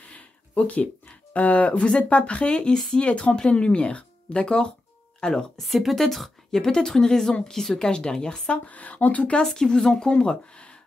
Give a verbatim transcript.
Ok. Euh, vous n'êtes pas prêt ici à être en pleine lumière. D'accord? Alors, c'est peut-être, il y a peut-être une raison qui se cache derrière ça. En tout cas, ce qui vous encombre,